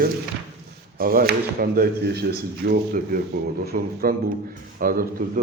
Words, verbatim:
Ağa hiç qanday tiyeshesi yo'q deb berib qo'ygan. O'shonuqdan bu hozir turda